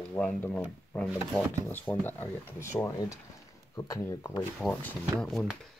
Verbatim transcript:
random random parts on this one that are yet to be sorted. Got kind of your grey parts on that one.